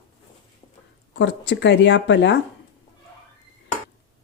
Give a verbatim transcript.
കുറച്ച് കരിയാപ്പല,